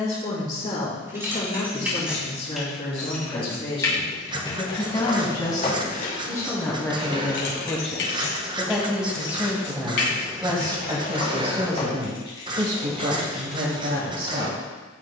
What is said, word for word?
As for himself, he shall not be so much concerned for his own preservation, for if he found them justly, he shall not reckon their good fortune, but that he is concerned for them, lest, by chance they fail to him, he should be brought to condemn God himself.